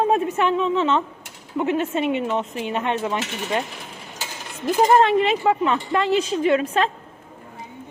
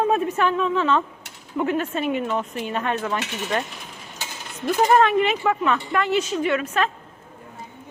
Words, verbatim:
Hadi bir tane ondan al. Bugün de senin günün olsun yine her zamanki gibi. Bu sefer hangi renk bakma. Ben yeşil diyorum, sen?